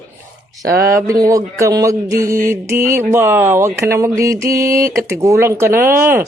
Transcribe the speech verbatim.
Sabing huwag kang magdidi ba? Huwag ka na magdidi. Katigulang ka na.